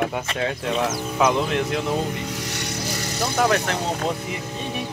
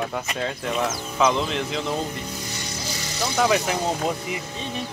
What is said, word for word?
Tá certo, ela falou mesmo e eu não ouvi. Então tá, vai sair uma mocinha aqui, gente.